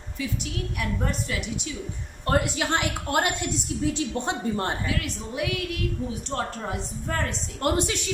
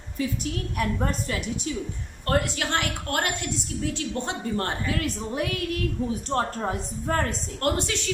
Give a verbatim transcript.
fifteen and verse twenty-two. और यहाँ एक औरत है जिसकी बेटी बहुत बीमार है. There is a lady whose daughter is very sick. और उसे